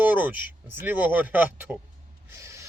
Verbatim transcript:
Поруч, з лівого ряду.